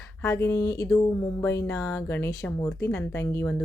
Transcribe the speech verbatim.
ಹಾಗೆಯೇ ಇದು ಮುಂಬೈನ ಗಣೇಶ ಮೂರ್ತಿ. ನನ್ನ ತಂಗಿ ಒಂದು